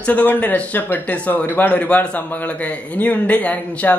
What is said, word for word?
കൊണ്ട് രക്ഷപ്പെട്ട്. സോ ഒരുപാട് ഒരുപാട് സംഭവങ്ങളൊക്കെ ഇനിയുണ്ട്. ഞാൻ ഇൻഷാ